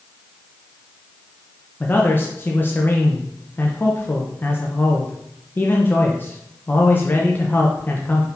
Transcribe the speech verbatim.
With others, she was serene and hopeful as of old, even joyous, always ready to help and comfort.